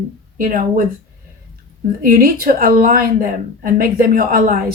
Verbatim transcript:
you know, with, you need to align them and make them your allies.